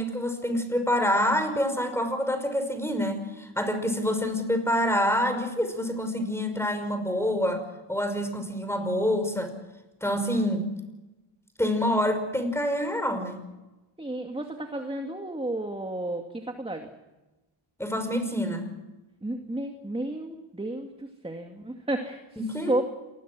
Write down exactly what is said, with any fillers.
que você tem que se preparar e pensar em qual faculdade você quer seguir, né? Até porque se você não se preparar, é difícil você conseguir entrar em uma boa, ou às vezes conseguir uma bolsa. Então, assim, tem uma hora que tem que cair a real, né? Sim, você tá fazendo que faculdade? Eu faço medicina. Me- meu Deus do céu. Sim. Sou